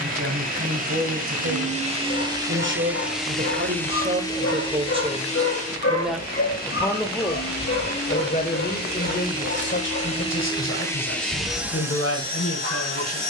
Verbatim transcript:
I'm coming forward to finish it with the party itself of the culture. And that, upon the whole, I would rather live in ways with such impetus as I possess than derive any acceleration